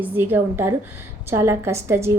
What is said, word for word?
బిజీగా ఉంటారు, చాలా కష్టజీవి